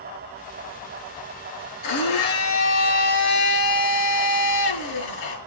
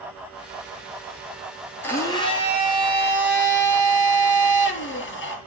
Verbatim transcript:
(no speech)